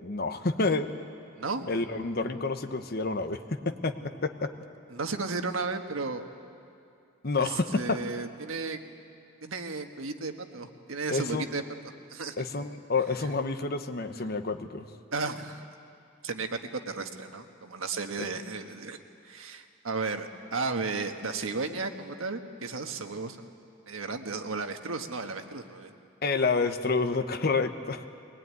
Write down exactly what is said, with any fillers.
No. ¿No? El ornitorrinco no se considera una ave. No se considera una ave, pero No. es, eh, tiene, tiene cuellito de pato. Tiene su Es boquita de un, pato. es un, o- es un mamífero semi- semiacuáticos. Ah, semiacuático terrestre, ¿no? Como una serie de, Sí. de- de- A ver, ave, la cigüeña como tal, quizás sus huevos son medio grandes. O el avestruz, no, el avestruz, ¿no? El avestruz, correcto.